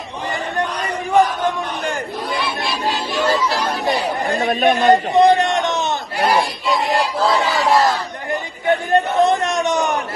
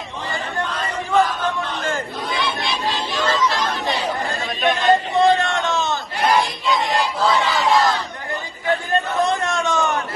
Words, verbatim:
പോരാടാ